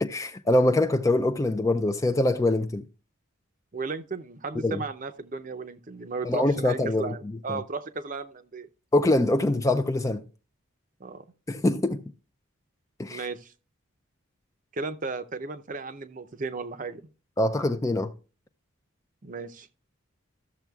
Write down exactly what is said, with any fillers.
انا لو مكانك كنت اقول اوكلاند برضه، بس هي طلعت ويلينغتون. ويلينغتون محدش سمع عنها في الدنيا. ويلينغتون دي ما انا عمري ما بتروحش نهائي سمعت عن كاس العالم، ويلينغتون دي اه ما بصراحة. بتروحش كاس العالم للانديه. اوكلاند اوكلاند بتاعته كل سنه. اه ماشي. كده انت تقريبا فارق عني بنقطتين ولا حاجه. اعتقد اتنين اه. ماشي.